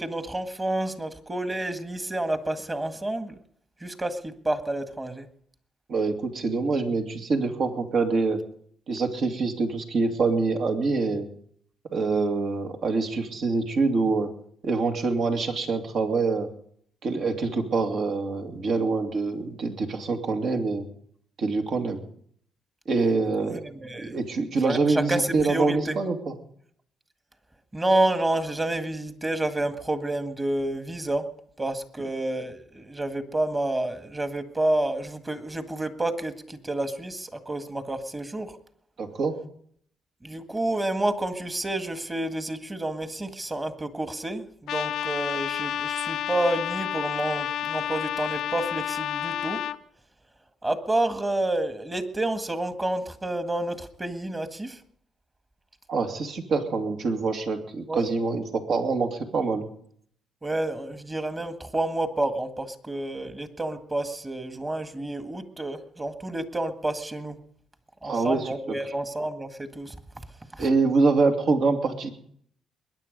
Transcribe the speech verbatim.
notre enfance, notre collège, lycée, on l'a passé ensemble jusqu'à ce qu'ils partent à l'étranger. Bah écoute, c'est dommage, mais tu sais, des fois, il faut faire des, des sacrifices de tout ce qui est famille, amis, et euh, aller suivre ses études ou euh, éventuellement aller chercher un travail euh, quel- euh, quelque part euh, bien loin de, des des personnes qu'on aime et des lieux qu'on aime. Et, euh, Oui, et mais tu, tu l'as cha- jamais chacun ses visité là-bas en priorités. Espagne ou pas? Non, non, j'ai jamais visité. J'avais un problème de visa parce que j'avais pas ma, j'avais pas, je pouvais, je pouvais pas quitt- quitter la Suisse à cause de ma carte séjour. D'accord? Du coup, mais moi, comme tu sais, je fais des études en médecine qui sont un peu coursées, donc euh, je, je suis pas libre, mon emploi du temps n'est pas flexible du tout. À part euh, l'été, on se rencontre euh, dans notre pays natif. Ah, c'est super quand même, tu le vois chaque, Ouais. quasiment une fois par an, donc c'est pas mal. Ouais, je dirais même trois mois par an, parce que l'été on le passe euh, juin, juillet, août, euh, genre tout l'été on le passe chez nous. Ah ouais, Ensemble, on super. voyage ensemble, on fait tout ça. Et vous avez un programme parti,